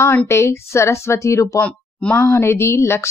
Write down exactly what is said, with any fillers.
అంటే సరస్వతి రూపం. మా అనేది లక్ష్మి.